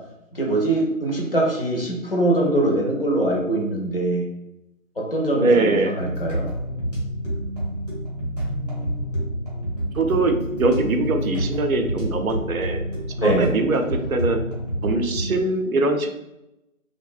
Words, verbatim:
이게 뭐지? 음식값이 십 퍼센트 정도로 내는 걸로 알고 있는데 어떤 점에서 네. 다를까요? 저도 여기 미국에 온 지 이십 년이 좀 넘었는데 처음에 네. 미국에 왔을 때는 점심 이런 식